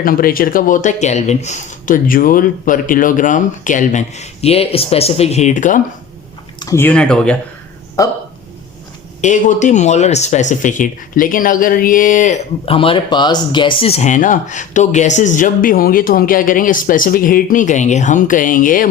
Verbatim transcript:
Temperature का वो होता है केल्विन, तो जूल पर किलोग्राम केल्विन, ये स्पेसिफिक हीट का यूनिट हो गया। अब एक होती है मोलर स्पेसिफिक हीट, लेकिन अगर ये हमारे पास गैसेस हैं ना, तो गैसेस जब भी होंगी तो हम क्या करेंगे, स्पेसिफिक हीट नहीं कहेंगे, हम कहेंगे